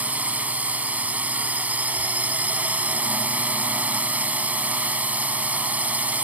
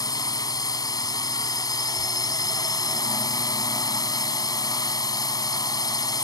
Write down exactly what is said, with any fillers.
(no speech)